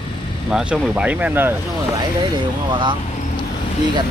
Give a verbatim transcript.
Mã số mười bảy mấy anh ơi. Mã số mười bảy để điều nha bà con. Đi gần